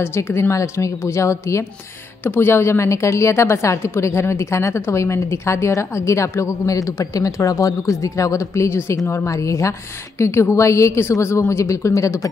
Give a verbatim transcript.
Thursday के दिन माँ लक्ष्मी की पूजा होती है, तो पूजा वूजा मैंने कर लिया था, बस आरती पूरे घर में दिखाना था तो वही मैंने दिखा दिया। और अगर आप लोगों को मेरे दुपट्टे में थोड़ा बहुत भी कुछ दिख रहा होगा तो प्लीज़ उसे इग्नोर मारिएगा, क्योंकि हुआ ये कि सुबह सुबह मुझे बिल्कुल मेरा दुपट्टा